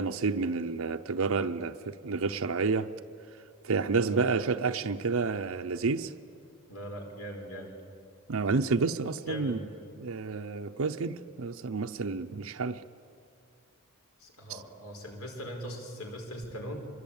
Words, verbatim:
نصيب من التجارة الغير شرعية، في أحداث بقى شوية أكشن كده لذيذ. لا لا جامد جامد آه، وبعدين سيلفستر أصلا جامد. آه، كويس جدا، بس ممثل مش حل. اه اه سيلفستر، انت تقصد سيلفستر ستالون؟